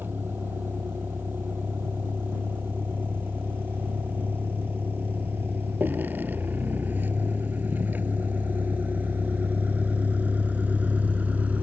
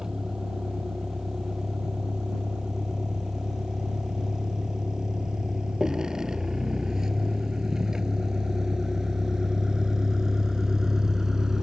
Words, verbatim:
(no speech)